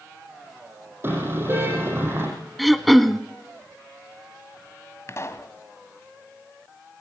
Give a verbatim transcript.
(no speech)